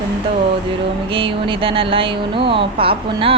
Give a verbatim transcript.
ಅಂತ ಹೋದಿರು ಇವನು ಇದನ್ನಲ್ಲ ಇವನು ಪಾಪುನ